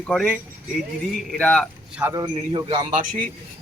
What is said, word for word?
করে এই দিদি, এরা সাধারণ নিরীহ গ্রামবাসী,